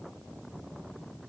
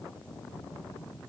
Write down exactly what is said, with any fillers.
(no speech)